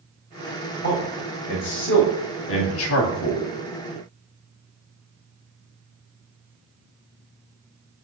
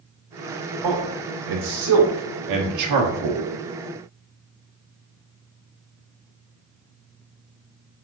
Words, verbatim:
Oh, it's silk and charcoal.